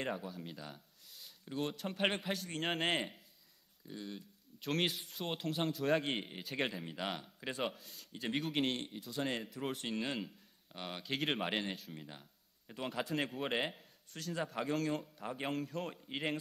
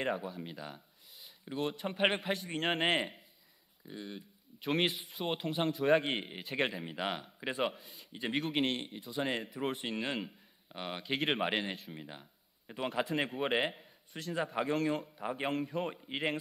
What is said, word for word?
라고 합니다. 그리고 천팔백팔십이 년에 그 조미수호 통상 조약이 체결됩니다. 그래서 이제 미국인이 조선에 들어올 수 있는 어, 계기를 마련해 줍니다. 또한 같은 해 구월에 수신사 박영효, 박영효 일행